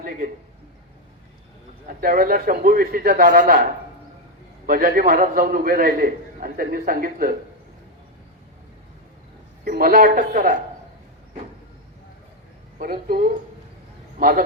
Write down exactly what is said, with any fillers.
गेले त्यावेळेला शंभू विष्टीच्या दाराला बजाजी महाराज जाऊन उभे राहिले आणि त्यांनी सांगितलं की मला अटक करा, परंतु माझं